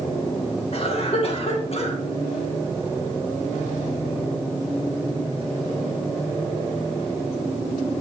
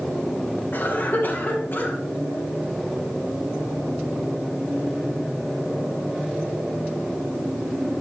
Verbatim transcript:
(no speech)